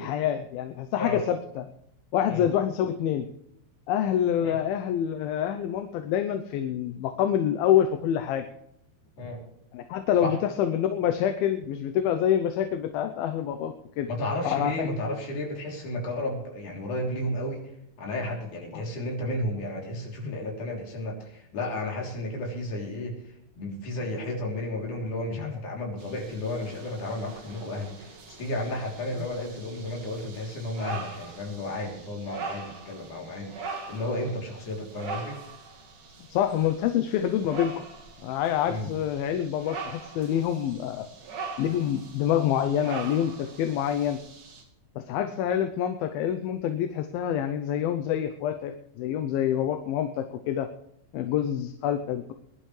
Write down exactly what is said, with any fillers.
حياه يعني تحسها حاجه ثابته، واحد زائد واحد يساوي اتنين. اهل اهل اهل مامتك دايما في المقام الاول في كل حاجه، يعني حتى لو صح. بتحصل منهم مشاكل مش بتبقى زي المشاكل بتاعت اهل باباك وكده. ما تعرفش ليه ما فعشان تعرفش ليه بتحس انك اقرب، يعني قريب ليهم قوي على اي حد، يعني تحس ان انت منهم، يعني تحس تشوف العيله التانيه تحس انك لا، انا حاسس ان كده في زي ايه، في زي حيطه بيني وما بينهم، اللي هو مش عارف اتعامل بطبيعتي، اللي هو انا مش قادر اتعامل معاكم انكم اهلي. بس تيجي على الناحيه التانيه اللي هو العيله الام زي ما انت قلت، بتحس ان هم اهلك، يعني فاهم، اللي هو عادي تقعد معاهم عادي تتكلم معاهم عادي، اللي هو انت بشخصيتك، فاهم قصدي؟ صح، وما بتحسش في حدود ما بينكم، ع- عكس مم. عيلة باباك تحس ليهم آه، ليهم دماغ معينة، ليهم تفكير معين. بس عكس عيلة مامتك، عيلة مامتك دي تحسها يعني زيهم زي اخواتك، زيهم زي باباك ومامتك وكده، جوز خالتك.